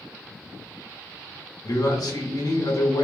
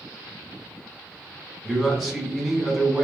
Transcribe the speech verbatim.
Do not see any other way.